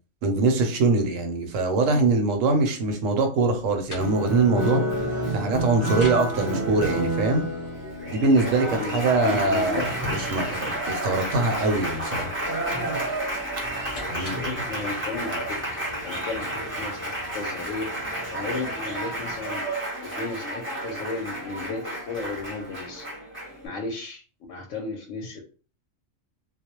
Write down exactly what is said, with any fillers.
من فينيسيوس جونيور يعني. فواضح ان الموضوع مش مش موضوع كوره خالص يعني، هم واخدين الموضوع في حاجات عنصريه اكتر مش كوره يعني، فاهم؟ دي بالنسبه لي كانت حاجه مش م- استغربتها قوي بصراحه. فكرة إن الكلام على فكرة بنتكلم في فكرة ناس تحت الظاهرية، على إن يعني مثلا في ناس تحت الظاهرية من بداية الكورة ورونالدو ميسي، معلش مع احترامي لفينيسيوس